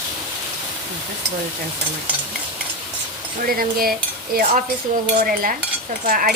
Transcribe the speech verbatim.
Boil transfer ಮಾಡ್ತೀನಿ. ನೋಡಿ, ನಮಗೆ ಈ ಆಫೀಸ್ಗೆ ಹೋಗುವವರೆಲ್ಲ ಸ್ವಲ್ಪ